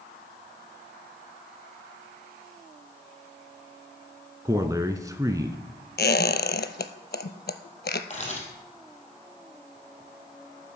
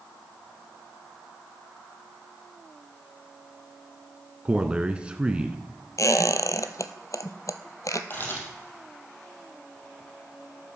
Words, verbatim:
Corollary three.